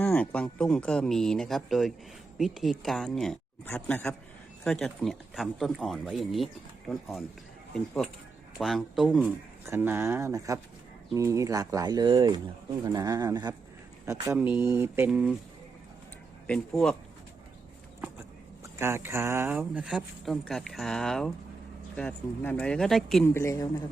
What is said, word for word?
กวางตุ้งก็มีนะครับโดยวิธีการเนี่ยพัดนะครับก็จะเนี่ยทำต้นอ่อนไว้อย่างนี้ต้นอ่อนเป็นพวกกวางตุ้งคะน้านะครับมีหลากหลายเลยตุ้งคะน้านะครับแล้วก็มีเป็นเป็นพวกกาดขาวนะครับต้นกาดขาวก็นั่นไว้แล้วก็ได้กินไปแล้วนะครับ